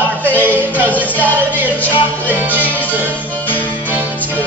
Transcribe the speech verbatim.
our faith, cause it's gotta be a chocolate Jesus.